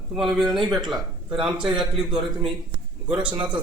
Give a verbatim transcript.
तुम्हाला वेळ नाही भेटला तर आमच्या या क्लिपद्वारे तुम्ही गोरक्षनाथचा